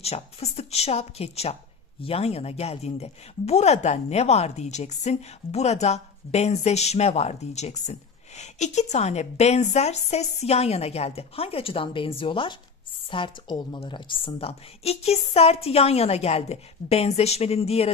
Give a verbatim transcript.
ketçap, fıstık çap, ketçap yan yana geldiğinde burada ne var diyeceksin? Burada benzeşme var diyeceksin. İki tane benzer ses yan yana geldi. Hangi açıdan benziyorlar? Sert olmaları açısından. İki sert yan yana geldi. Benzeşmenin diğer